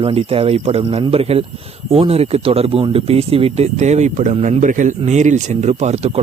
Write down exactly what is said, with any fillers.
வண்டி தேவைப்படும் நண்பர்கள் ஓனருக்கு தொடர்பு கொண்டு பேசிவிட்டு தேவைப்படும் நண்பர்கள் நேரில் சென்று பார்த்து